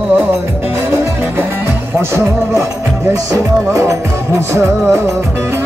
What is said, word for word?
Başına yeşil alan bu sefer